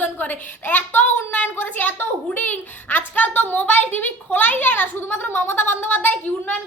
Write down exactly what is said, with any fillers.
করে, এত উন্নয়ন করেছে, এত হুডিং, আজকাল তো মোবাইল টিভি খোলাই যায় না, শুধুমাত্র মমতা বন্দ্যোপাধ্যায় কি উন্নয়ন